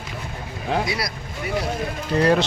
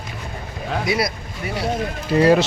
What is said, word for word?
Di na, di na. Pero